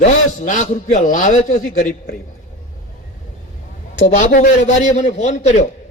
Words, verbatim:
દસ લાખ રૂપિયા લાવે છે ગરીબ પરિવાર. તો બાબુભાઈ રબારીએ મને ફોન કર્યો